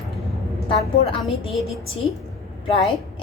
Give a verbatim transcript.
তারপর আমি দিয়ে দিচ্ছি প্রায়